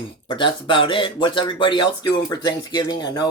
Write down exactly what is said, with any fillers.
But that's about it. What's everybody else doing for Thanksgiving? I know